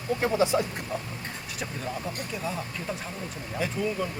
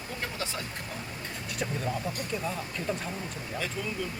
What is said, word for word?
꽃게보다 싸니까. 진짜 그러더라. 아까 꽃게가 길당 사만 오천 원이야. 네, 좋은 건